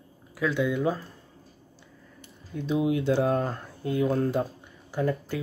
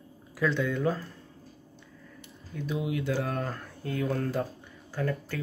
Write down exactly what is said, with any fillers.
ಕೇಳ್ತಾ ಇದೆಯಲ್ವಾ, ಇದು ಇದರ ಈ ಒಂದು ಕನೆಕ್ಟಿವ್